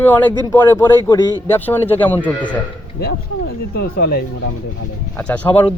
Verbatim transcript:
আমি অনেকদিন পরে পরেই করি, ব্যবসা বাণিজ্য কেমন চলতেছে? ব্যবসা বাণিজ্য তো চলে মোটামুটি ভালো। আচ্ছা, সবার